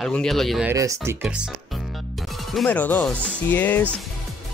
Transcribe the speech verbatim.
Algún día lo llenaré de stickers. Número dos. Si es